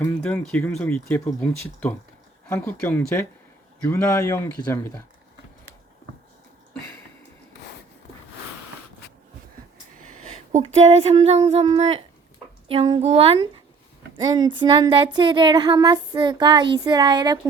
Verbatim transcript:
금등 기금속 이티에프 뭉칫돈 한국경제 윤하영 기자입니다. 국제외 삼성선물연구원은 지난달 칠 일 하마스가 이스라엘의